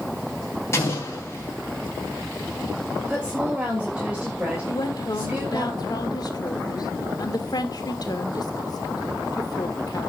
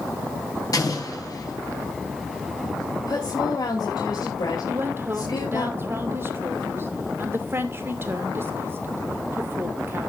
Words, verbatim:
Put small rounds of toasted bread. He went home, scooped out round his drawers, and the French returned disgusted before the cat.